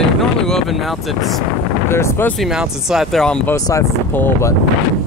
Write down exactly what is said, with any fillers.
Normally woven mounted, they're supposed to be mounted so that they're on both sides of the pole, but